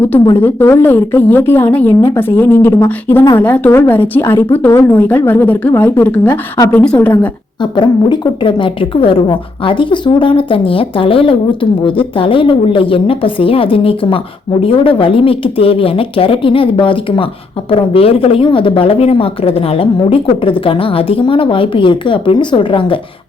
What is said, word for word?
ஊத்தும் பொழுது தோல்ல இருக்க இயற்கையான எண்ணெய் பசையை நீங்கிடுமா. இதனால தோல் வறட்சி, அரிப்பு, தோல் நோய்கள் வருவதற்கு வாய்ப்பு இருக்குங்க அப்படின்னு சொல்றாங்க. அப்புறம் முடி கொட்டுற மேட்ருக்கு வருவோம். அதிக சூடான தண்ணியை தலையில் ஊற்றும் போது தலையில் உள்ள எண்ணெய் பசையை அது நீக்குமா. முடியோட வலிமைக்கு தேவையான கெரட்டினை அது பாதிக்குமா. அப்புறம் வேர்களையும் அது பலவீனமாக்குறதுனால முடி கொட்டுறதுக்கான அதிகமான வாய்ப்பு இருக்குது அப்படின்னு சொல்கிறாங்க.